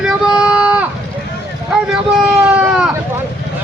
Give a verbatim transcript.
Meu irmão! É meu irmão!